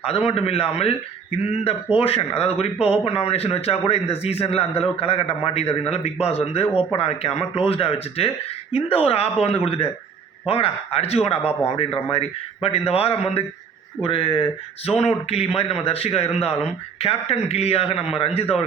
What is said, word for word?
அது மட்டும் இல்லாமல் இந்த போர்ஷன், அதாவது குறிப்பாக ஓப்பன் நாமினேஷன் வச்சா கூட இந்த சீசனில் அந்தளவுக்கு களை கட்ட மாட்டேங்குது அப்படின்னால பிக் பாஸ் வந்து ஓப்பனாக வைக்காமல் க்ளோஸ்டாக வச்சுட்டு இந்த ஒரு ஆப்பை வந்து கொடுத்துட்டார். போங்கடா அடிச்சுக்கோங்கடா பார்ப்போம் அப்படின்ற மாதிரி. பட் இந்த வாரம் வந்து ஒரு ஜோன் அவுட் கிளி மாதிரி நம்ம தர்ஷிகா இருந்தாலும் கேப்டன் கிளியாக நம்ம ரஞ்சித் அவர்